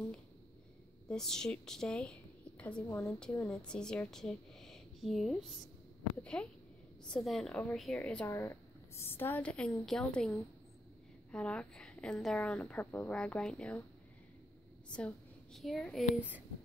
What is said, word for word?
this shoot today because he wanted to, and it's easier to use. Okay, so then over here is our stud and gelding paddock, and they're on a purple rag right now. So here is